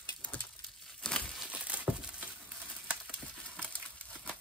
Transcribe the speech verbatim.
(no speech)